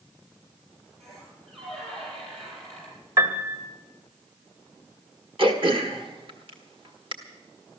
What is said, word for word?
(no speech)